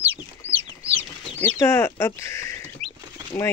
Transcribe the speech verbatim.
Это от моей